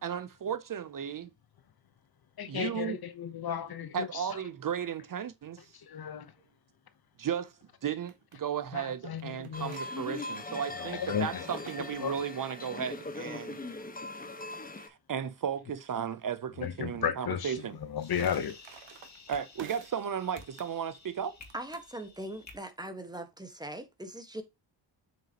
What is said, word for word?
And unfortunately, you had all these great intentions, just didn't go ahead and come to fruition. So I think that that's something that we really want to go ahead and, and focus on as we're continuing the conversation. I'll be out of here. All right, we got someone on mic. Does someone want to speak up? I have something that I would love to say. This is G-